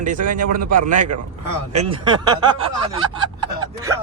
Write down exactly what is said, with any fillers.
രണ്ടു ദിവസം കഴിഞ്ഞ ഇവിടെ നിന്ന് പറഞ്ഞേക്കണം.